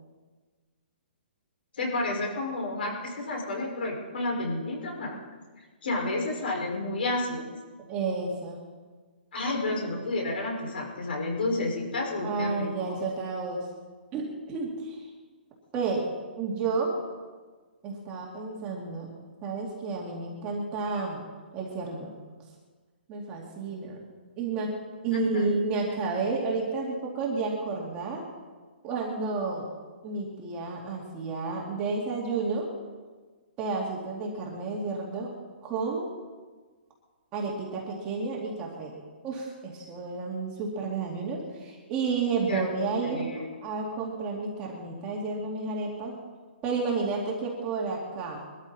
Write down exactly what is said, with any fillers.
¿Te parece como, Mar? Es que sabes cuál es el problema con las bebiditas, marinas, que a veces salen muy ácidas. Eso. Ay, pero si uno pudiera garantizar que salen dulcecitas, uy, qué Ay, ya es rico. otra voz. Oye, yo estaba pensando, sabes que a mí me encanta el cerdo, me fascina. Y me, Ujú. y me acabé ahorita hace poco de acordar cuando mi tía hacía de desayuno pedacitos de carne de cerdo con arepita pequeña y café. Uf, eso era un súper desayuno. Y dije, Qué voy a ir rico. a comprar mi carnita de cerdo, mis arepas. Pero imagínate que por acá